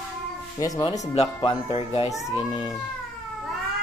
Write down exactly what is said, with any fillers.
Yes, mo ni si Black Panther guys. Gini.